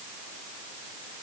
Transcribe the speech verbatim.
(no speech)